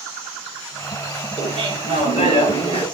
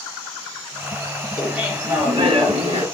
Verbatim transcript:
Oh, there.